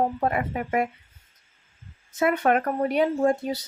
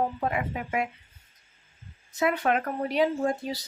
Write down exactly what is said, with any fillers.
developer F T P server, kemudian buat user